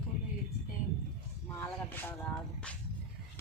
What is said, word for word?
మాల కట్టుతావు కాదు